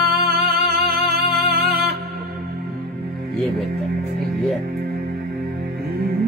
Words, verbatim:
ये बेहतर है ये